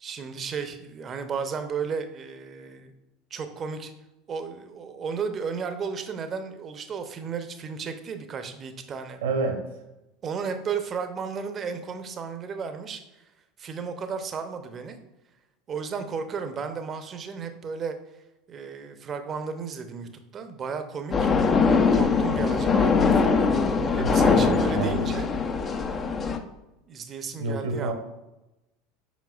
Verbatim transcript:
Şimdi şey hani bazen böyle e, çok komik o, o- onda da bir ön yargı oluştu. Neden oluştu? O filmleri film çekti ya birkaç bir iki tane. Evet. Onun hep böyle fragmanlarında en komik sahneleri vermiş. Film o kadar sarmadı beni. O yüzden korkarım. Ben de Mahsun J'nin hep böyle e, fragmanlarını izledim YouTube'da. Baya komik. Korktum bir an acaba. Hele sen şimdi öyle deyince izleyesim geldi Ya. ya.